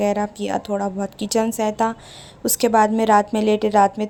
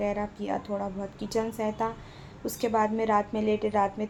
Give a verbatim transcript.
वगैरह किया, थोड़ा बहुत किचन सहा था। उसके बाद में रात में लेटे, रात में